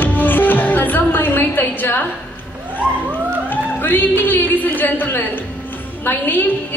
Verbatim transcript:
Azam Maimai Taija. Good evening, ladies and gentlemen. My name is